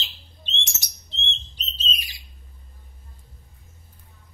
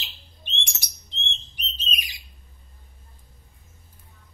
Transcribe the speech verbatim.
(no speech)